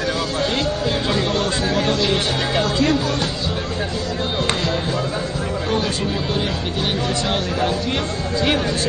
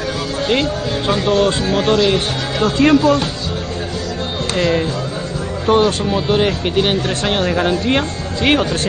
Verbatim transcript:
¿Sí? Son todos motores dos tiempos, eh, todos son motores que tienen tres años de garantía, ¿sí? O tres